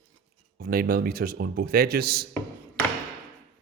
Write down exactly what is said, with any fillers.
of nine millimeters on both edges.